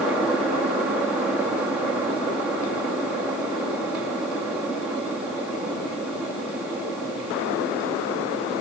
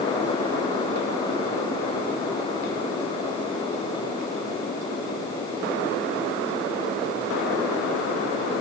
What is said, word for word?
(no speech)